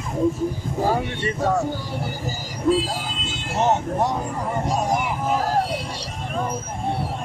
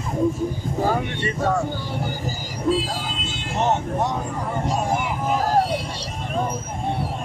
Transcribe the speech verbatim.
哪是紧张？好，好，好，好。